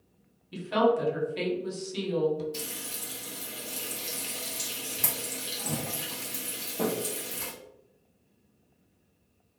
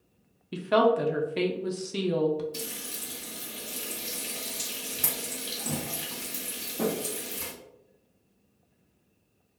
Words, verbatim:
She felt that her fate was sealed.